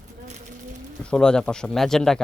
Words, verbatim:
ষোলো হাজার পাঁচশো ম্যাজেন্ডা